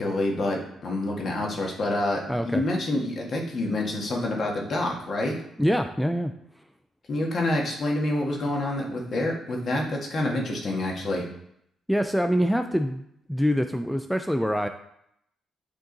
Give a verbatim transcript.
but I'm looking to outsource. But uh, oh, okay. you mentioned, I think you mentioned something about the dock, right? Yeah, yeah, yeah. Can you kind of explain to me what was going on with there with that? That's kind of interesting, actually. Yeah, so I mean, you have to do this, especially where I